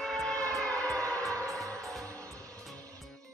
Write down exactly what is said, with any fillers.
(no speech)